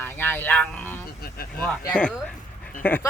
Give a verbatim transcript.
ง่ายลังแกเอ้ยก็